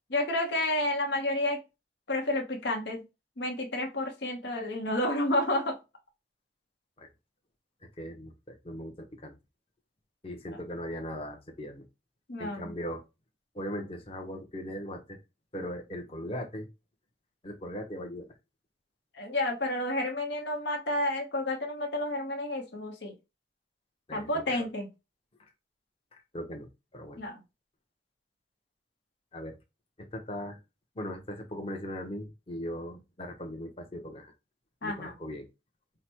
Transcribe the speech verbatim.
Yo creo que la mayoría prefiere picante. veintitrés por ciento del inodoro. Bueno, es que no, sé, no me gusta el picante. Y siento que no haría nada cepillarme. No. En cambio, obviamente eso es agua que viene del water, pero el colgate, el colgate va a ayudar. Ya, pero los gérmenes no mata, el colgate no mata los gérmenes, eso, ¿o sí? Está potente. Creo que no, pero bueno. No. A ver, esta está, bueno, esta hace poco me la hicieron a mí y yo la respondí muy fácil porque ajá, me conozco bien.